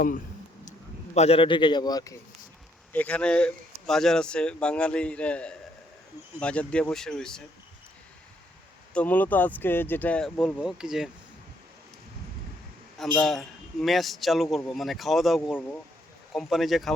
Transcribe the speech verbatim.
বাজারে ঢুকে যাব আর কি। এখানে বাজার আছে, বাঙালিরা বাজার দিয়ে বসে রয়েছে। তো মূলত আজকে যেটা বলবো কি যে আমরা মেস চালু করব, মানে খাওয়া দাওয়া করব, কোম্পানি যে খাওয়া